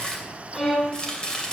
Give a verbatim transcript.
(no speech)